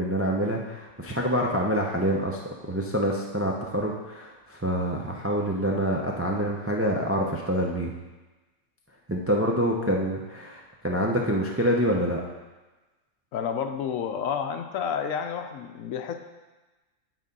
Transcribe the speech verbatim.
ان انا اعملها. مفيش حاجه بعرف اعملها حاليا اصلا، ولسه ناقص سنه على التخرج، فهحاول ان انا اتعلم حاجه اعرف اشتغل بيها. انت برضو كان كان عندك المشكله دي ولا لا؟ انا برضو اه انت يعني واحد بيحس